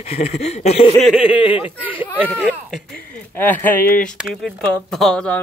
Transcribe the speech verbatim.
uh, your stupid pup balls on